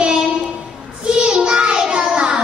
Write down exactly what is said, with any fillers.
亲爱的老